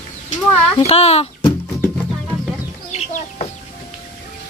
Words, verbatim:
Semua. Enggak.